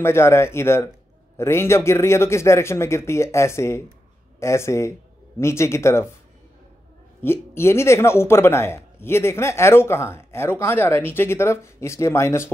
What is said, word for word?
में जा रहा है इधर, रेन जब गिर रही है तो किस डायरेक्शन में गिरती है, ऐसे ऐसे नीचे की तरफ। ये ये नहीं देखना ऊपर बनाया है, ये देखना है एरो कहाँ है, एरो कहाँ जा रहा है, नीचे की तरफ, इसलिए माइनस